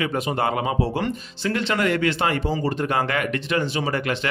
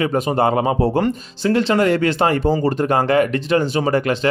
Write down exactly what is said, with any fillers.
பிளஸும் தாராளமாக போகும். Single channel ABS தான் இப்போவும் கொடுத்துருக்காங்க. Digital instrument cluster